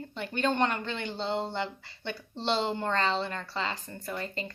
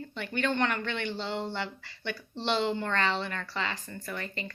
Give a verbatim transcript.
Like, we don't want a really low level, like low morale in our class, and so I think